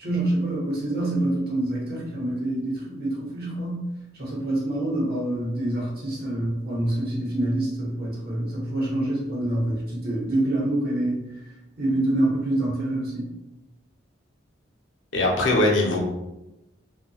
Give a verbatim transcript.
Tu vois, genre, je sais pas, au César, c'est pas tout le temps des acteurs qui remettent les, les, tr- les trophées, je crois. Genre, ça pourrait être marrant d'avoir euh, des artistes euh, pour annoncer aussi les finalistes. Ça pourrait être, euh, ça pourrait changer, ça pourrait donner un peu plus de, de glamour et, et donner un peu plus d'intérêt aussi. Et après, ouais, niveau